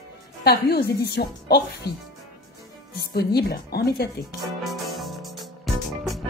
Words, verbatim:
paru aux éditions Orphie, disponible en médiathèque.